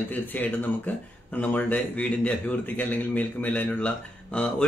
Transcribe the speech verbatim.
തീർച്ചയായിട്ടും നമുക്ക് നമ്മളുടെ വീടിന്റെ അഭിവൃദ്ധിക്ക് അല്ലെങ്കിൽ മേൽക്കുമേൽ അതിനുള്ള